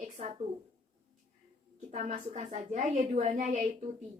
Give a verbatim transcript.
X satu. Kita masukkan saja Y dua nya yaitu tiga.